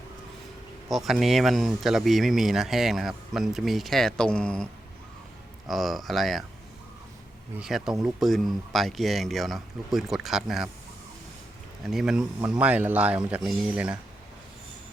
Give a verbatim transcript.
เพราะคันนี้มันจระบีไม่มีนะแห้งนะครับมันจะมีแค่ตรงเอ่ออะไรอ่ะมีแค่ตรงลูกปืนปลายเกียร์อย่างเดียวเนาะลูกปืนกดคัดนะครับอันนี้มันมันไหม้ละลายออกมาจากในนี้เลยนะ